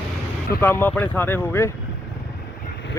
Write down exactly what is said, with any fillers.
ਸੋ ਕੰਮ ਆਪਣੇ ਸਾਰੇ ਹੋ ਗਏ।